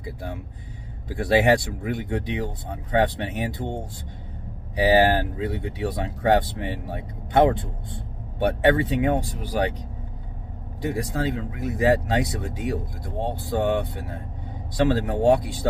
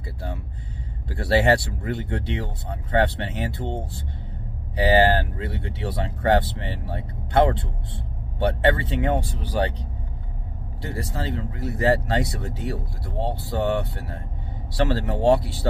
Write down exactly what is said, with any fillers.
at them because they had some really good deals on Craftsman hand tools and really good deals on Craftsman like power tools. But everything else, it was like, dude, it's not even really that nice of a deal. The DeWalt stuff and the, some of the Milwaukee stuff.